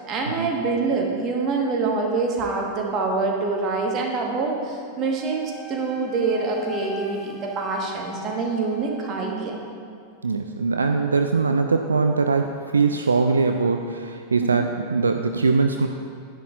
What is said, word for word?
And I believe human will always have the power to rise and above machines through their uh, creativity, the passions, and a unique idea. Yes, and and there is an another point that I feel strongly about is that the, the humans